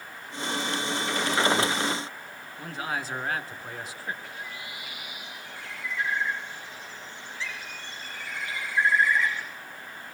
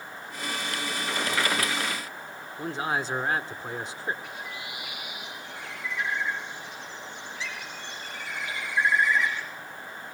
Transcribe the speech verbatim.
One's eyes are apt to play us tricks.